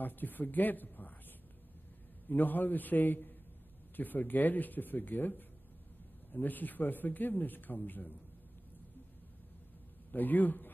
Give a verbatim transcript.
have to forget the past. You know how they say to forget is to forgive? And this is where forgiveness comes in. Now you